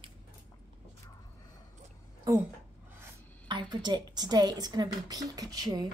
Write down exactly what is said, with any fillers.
Oh, I predict today it's going to be Pikachu